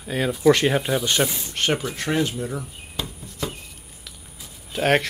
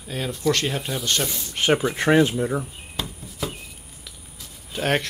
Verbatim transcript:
And of course you have to have a sep separate transmitter to actually